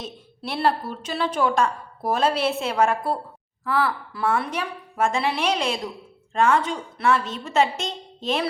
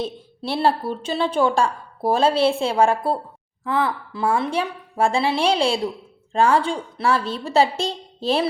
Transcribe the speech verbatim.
నిన్న కూర్చున్న చోట కోల వేసే వరకు ఆ మాంద్యం వదననే లేదు. రాజు నా వీపు తట్టి ఏం